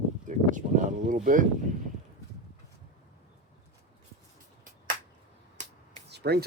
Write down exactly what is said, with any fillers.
Take this one out a little bit. Springtime.